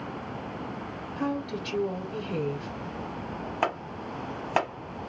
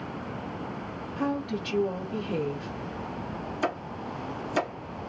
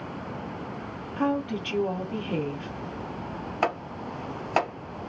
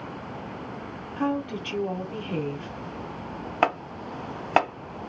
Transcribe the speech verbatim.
How did you all behave?